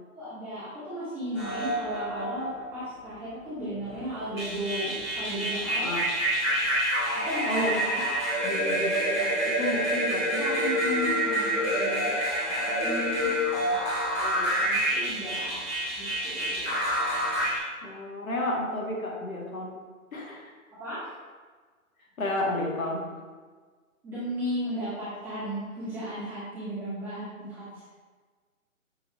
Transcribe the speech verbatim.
Aku ada aku tuh masih main awal-awal pas terakhir tuh band namanya Albedo Albedo Art. Ah, Aku nggak tahu oh, Albedo itu musik ya. ya aku masih main kayak eh, masih ada gitu. Oh, rela tapi kak di account. Apa? Rela di account. Demi mendapatkan pujaan hati dan balas.